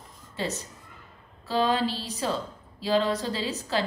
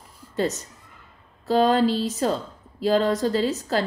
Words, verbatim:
this. Kanisha. Here also there is kan.